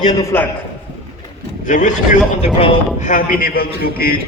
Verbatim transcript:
Yellow flag. The rescuer on the ground have been able to locate